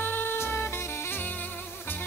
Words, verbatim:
(no speech)